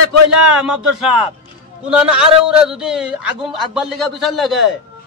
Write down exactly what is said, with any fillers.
কইলাম আব্দুল সাহেব কোন আরে ওরা যদি আগুন আকবার লিগা বিচার লাগে